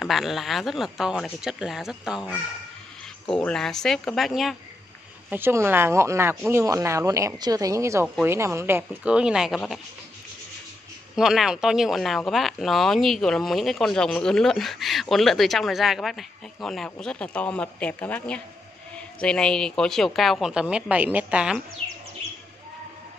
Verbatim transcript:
Bản lá rất là to này, cái chất lá rất to. Cổ lá xếp các bác nhá. Nói chung là ngọn nào cũng như ngọn nào luôn. Em chưa thấy những cái giò quế nào mà nó đẹp cỡ như này các bác ạ. Ngọn nào cũng to như ngọn nào các bác ạ. Nó như kiểu là một những cái con rồng nó uốn lượn uốn lượn từ trong này ra các bác này. Đấy, ngọn nào cũng rất là to mập đẹp các bác nhé. Dây này thì có chiều cao khoảng tầm mét bảy mét tám.